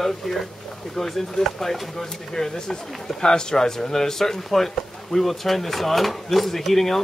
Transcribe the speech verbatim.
out here, it goes into this pipe and goes into here, and this is the pasteurizer. And then at a certain point, we will turn this on. This is a heating element.